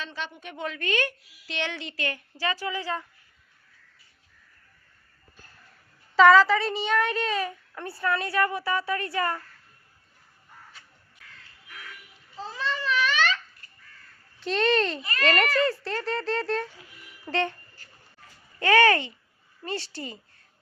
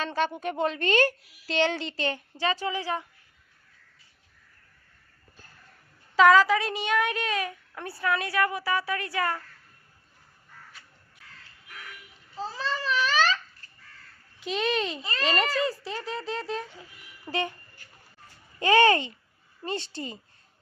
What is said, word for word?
কাকুকে বলবি তেল দিতে, যা চলে যা, তাড়াতাড়ি নিয়ে আয় রে, আমি স্নানে যাব, তাড়াতাড়ি যা। কি এনেছিস? দে দে দে দে দে। এই মিষ্টি,